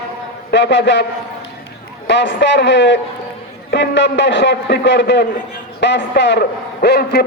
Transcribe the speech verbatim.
দেখা যাক বাস্তার হয়ে তিন নম্বর শটটি করবেন বাস্তার গোলকিপার।